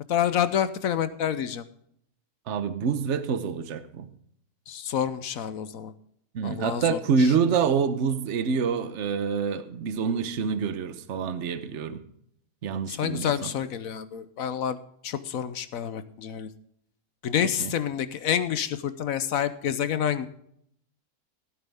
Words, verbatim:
Hatta radyoaktif elementler diyeceğim. Abi buz ve toz olacak bu. Sormuş abi o zaman. Hı, Vallahi Hatta zormuş. kuyruğu da o buz eriyor. E, biz onun ışığını görüyoruz falan diye biliyorum. Yanlış Sana güzel bir bilmiyorsam. soru geliyor abi. Vallahi çok zormuş bana bakınca öyle. Güneş Peki. sistemindeki en güçlü fırtınaya sahip gezegen hangi?